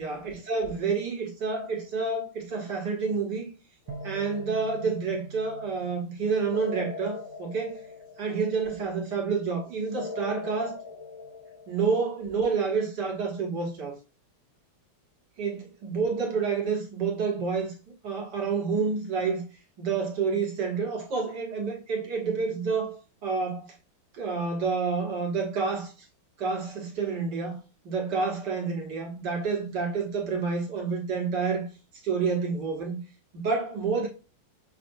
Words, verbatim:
Yeah, it's a very it's a it's a it's a fascinating movie, and the the director, uh, he's an unknown director, okay, and he's done a fa- fabulous job. Even the star cast, no no lavish star cast to both jobs. It both the protagonists, both the boys uh, around whom's lives the story is centered. Of course, it it, it depicts the uh, uh, the uh, the caste caste system in India, the caste lines in India. That is that is the premise on which the entire story has been woven. But more